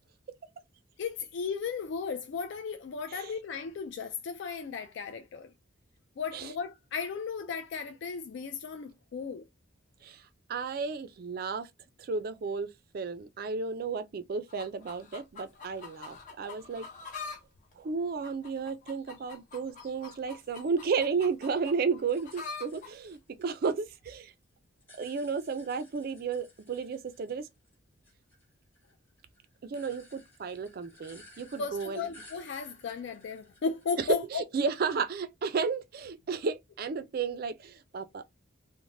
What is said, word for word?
It's even worse. What are you, what are we trying to justify in that character? What what I don't know, that character is based on who? I laughed through the whole film. I don't know what people felt about it, but I laughed. I was like, who on the earth think about those things, like someone carrying a gun and going to school because you know some guy bullied your bullied your sister. There is, you know, you could file a complaint. You could First go of all, and who has gun at their home? yeah, and and the thing like, Papa,